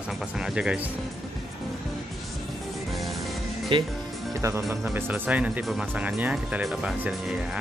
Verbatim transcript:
pasang-pasang aja guys. Oke, kita tonton sampai selesai, nanti pemasangannya kita lihat apa hasilnya ya.